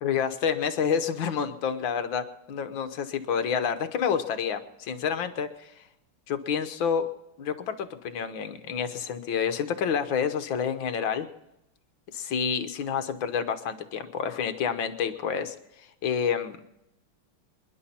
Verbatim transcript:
Pero ya este meses es súper montón, la verdad. No, no sé si podría, la verdad es que me gustaría, sinceramente. Yo pienso, yo comparto tu opinión en, en ese sentido. Yo siento que las redes sociales en general sí, sí nos hacen perder bastante tiempo, definitivamente. Y pues, eh,